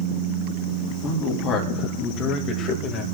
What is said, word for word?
Little park. Very good trip in that.